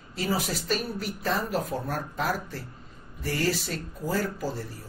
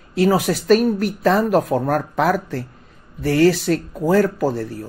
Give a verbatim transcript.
y nos está invitando a formar parte de ese cuerpo de Dios.